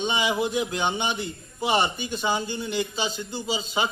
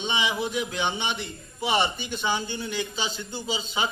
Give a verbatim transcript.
ਇਹੋ ਜਿਹੇ ਬਿਆਨਾਂ ਦੀ ਭਾਰਤੀ ਕਿਸਾਨ ਯੂਨੀਅਨ ਏਕਤਾ ਸਿੱਧੂਪੁਰ ਸਖਤ